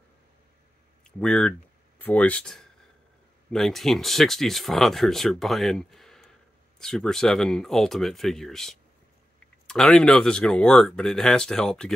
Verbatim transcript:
weird voiced nineteen sixties fathers are buying Super seven Ultimate figures. I don't even know if this is going to work, but it has to help to get